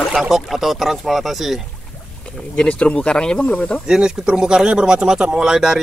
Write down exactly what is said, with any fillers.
cangkok atau transplantasi. Jenis terumbu karangnya bang, belum tahu? Jenis terumbu karangnya bermacam-macam, mulai dari